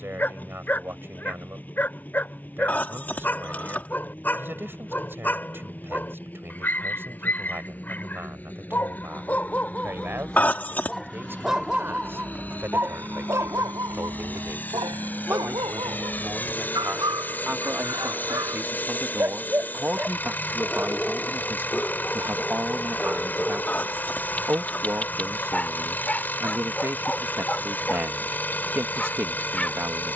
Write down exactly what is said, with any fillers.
observing after watching the animal. There was hunting somewhere near. There's a difference concerning two pets between the person with the wagon and the man at the toll bar. Very well, these two cats, said the turnpike thief, holding the gate. One night when I was morning at Clark, after I had got some cases from the door, called me back to advise me in a whisper to have all my eyes about me. Oak walked in slowly, and with a facial perceptible bend, yet distinct from a bowing